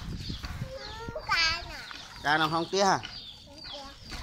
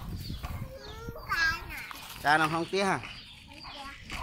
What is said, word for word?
Cá nằm không tía hả?